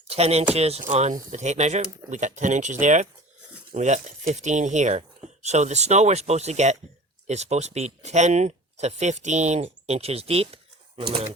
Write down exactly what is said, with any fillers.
ten inches on the tape measure. We got ten inches there, and we got fifteen here. So the snow we're supposed to get is supposed to be ten to fifteen inches deep. I'm going to